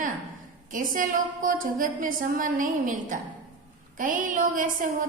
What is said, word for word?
कैसे लोग को जगत में सम्मान नहीं मिलता। कई लोग ऐसे होते